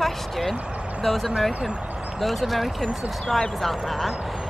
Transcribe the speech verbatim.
Question those American those American subscribers out there,